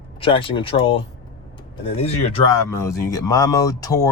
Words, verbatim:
traction control. And then these are your drive modes. And you get my mode, tour,